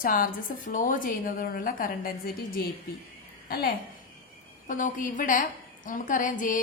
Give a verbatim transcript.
Charges flow ചെയ്യുന്നതുകൊണ്ടുള്ള current density J P അല്ലേ. അപ്പോൾ നോക്കി ഇവിടെ നമുക്കറിയാം ജെ